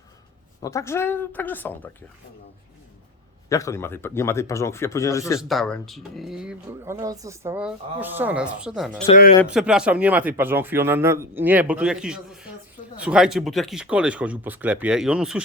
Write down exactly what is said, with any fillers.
No także, także są takie. Jak to nie ma tej, nie ma tej parzonki? Ja powiedziałem, no, że się... dałem ci i ona została puszczona, sprzedana. Prze, przepraszam, nie ma tej parzonki, ona... Na, nie, bo tu jakiś... Słuchajcie, bo tu jakiś koleś chodził po sklepie i on usłyszał